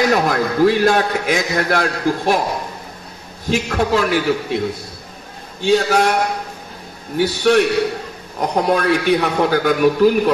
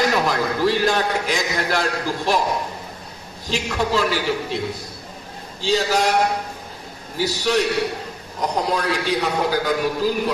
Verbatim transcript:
নহয় দুই লাখ এক হাজাৰ দুশ শিক্ষকৰ নিযুক্তি হৈছে। ই এটা নিশ্চয় অসমৰ ইতিহাসত এটা নতুন